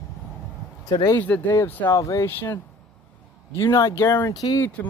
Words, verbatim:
Today's the day of salvation. You're not guaranteed tomorrow.